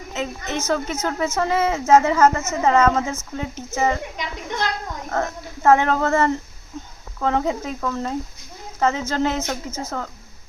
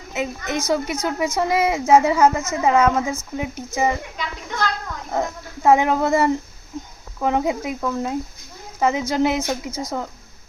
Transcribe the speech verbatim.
এই সব কিছুর পেছনে যাদের হাত আছে তারা আমাদের স্কুলের টিচার, তাদের অবদান কোনো ক্ষেত্রেই কম নয়। তাদের জন্য এই সব কিছু